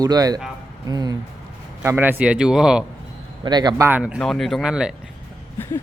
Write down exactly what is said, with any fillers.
ดูด้วยอืมทำไม่ได้เสียจูก็ไม่ได้กลับบ้านนอนอยู่ตรงนั้นแหละ